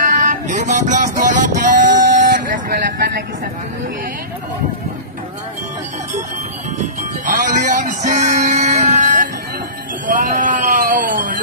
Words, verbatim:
lima belas dua puluh delapan. lima belas dua puluh delapan lagi satu. Aliansi. Wow.